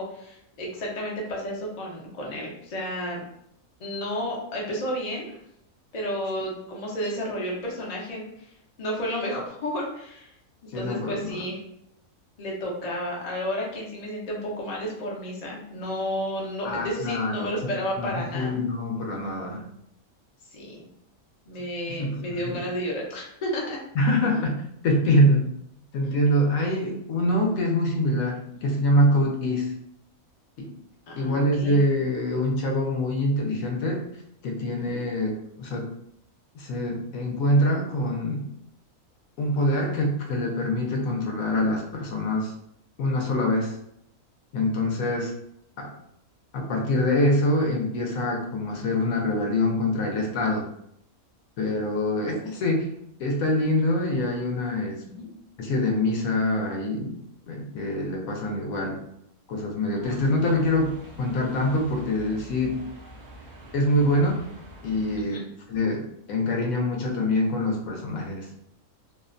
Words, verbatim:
exactamente pasa eso con, con él. O sea, no empezó bien, pero cómo se desarrolló el personaje no fue lo mejor. Sí, no Entonces, fue pues lo mejor. sí, le toca. Ahora quien sí me siente un poco mal es por Misa. No, no, de Ah, ese sí no me lo claro. esperaba para Sí, nada. no, para nada. Sí, me, me dio ganas de llorar. Te entiendo, te entiendo. Hay uno que es muy similar, que se llama Code Geass. I- Ah, Igual ok. es de un chavo muy inteligente que tiene, o sea, se encuentra con un poder que, que le permite controlar a las personas una sola vez. Entonces, a, a partir de eso empieza como a hacer una rebelión contra el Estado. Pero eh, sí, está lindo y hay una Ujú. especie de misa ahí eh, que le pasan igual cosas medio Ah, tristes. No te lo ok. quiero contar tanto porque sí es muy bueno y Ujú. se encariña mucho también con los personajes.